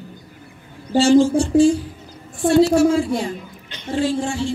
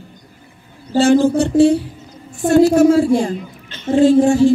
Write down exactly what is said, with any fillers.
Danu pertih sani kamarnya ring rahim